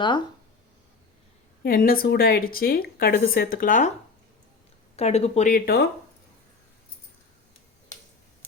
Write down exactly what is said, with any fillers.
எண்ணெய் சூடாயிடுச்சு, கடுகு சேர்த்துக்கலாம். கடுகு பொரியட்டும்.